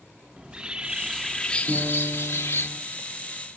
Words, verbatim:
(no speech)